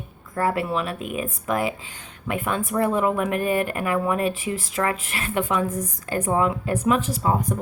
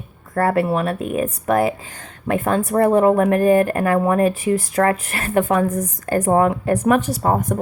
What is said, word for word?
grabbing one of these, but my funds were a little limited and I wanted to stretch the funds as, as long as much as possible.